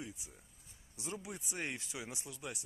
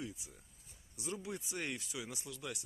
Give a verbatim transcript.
Зроби це і все, і наслаждайся.